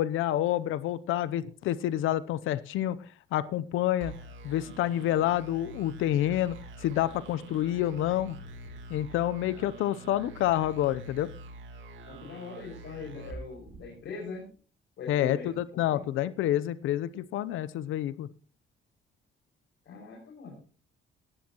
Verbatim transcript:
olhar a obra, voltar, ver se terceirizada tão certinho, acompanha, ver se está nivelado o, o terreno, se dá para construir ou não. Então, meio que eu tô só no carro agora, entendeu? Não, isso é o da empresa, né? Ou a É, é empresa mesmo tudo, que não, compra? tudo da empresa, a empresa que fornece os veículos. Caraca, mano.